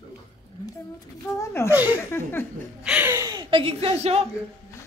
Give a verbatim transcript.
Não tem muito o que falar, não. O que, que você achou?